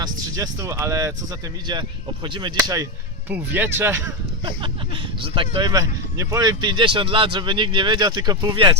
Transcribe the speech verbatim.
Z trzydziestu, ale co za tym idzie, obchodzimy dzisiaj półwiecze, że tak to ujmę, nie powiem pięćdziesiąt lat, żeby nikt nie wiedział, tylko półwiecze.